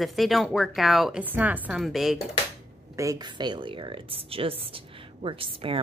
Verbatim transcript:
If they don't work out, it's not some big, big failure. It's just we're experimenting.